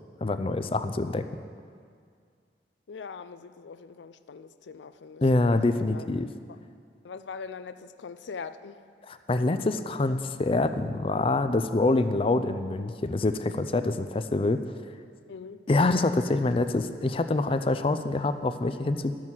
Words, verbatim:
einfach neue Sachen zu entdecken. Ja, Musik ist auf jeden Fall ein spannendes Thema, finde ich. Ja, definitiv. Was war denn dein letztes Konzert? Mein letztes Konzert war das Rolling Loud in München. Das ist jetzt kein Konzert, das ist ein Festival. Mhm. Ja, das war tatsächlich mein letztes. Ich hatte noch ein, zwei Chancen gehabt, auf welche hinzu